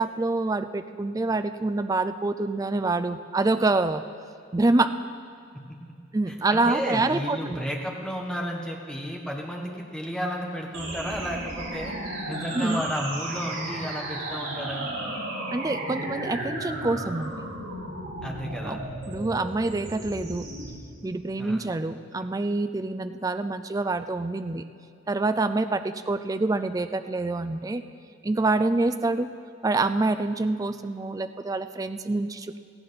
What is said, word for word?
యాప్‌లో వాడు పెట్టుకుంటే వాడికి ఉన్న బాధ పోతుందని వాడు అదొక భ్రమ. హ్మ్. అలా అంటే ఈళ్ళు తయారైపోతున్నారు. బ్రేకప్‌లో ఉన్నారని చెప్పి పది మందికి తెలియాలని పెడుతూ ఉంటారా? లేకపోతే నిజంగా హ్మ్. వాడు ఆ మూడ్‌లో ఉండి అలా పెడుతా ఉంటారా? అంటే కొంతమంది అటెన్షన్ కోసమండి. అదే గదా! ఇప్పుడు అమ్మాయి రేకట్లేదు. వీడు ఆ! ప్రేమించాడు. అమ్మాయి తిరిగినంత కాలం మంచిగా వాడితో ఉండింది. తర్వాత అమ్మాయి పట్టించుకోవట్లేదు, వాడిని దేకట్లేదు అంటే, ఇంక వాడేం జేస్తాడు? వాడి అమ్మాయి అటెన్షన్ కోసమో, లేకపోతే వాళ్ళ ఫ్రెండ్స్ నుంచి చుట్